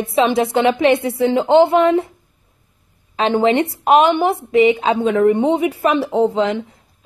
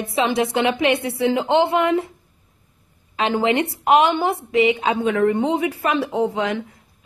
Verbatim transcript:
So I'm just going to place this in the oven. And when it's almost baked, I'm going to remove it from the oven